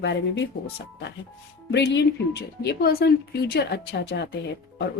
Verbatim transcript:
बारे में भी हो सकता है। ब्रिलियंट फ्यूचर, ये पर्सन फ्यूचर अच्छा चाहते हैं और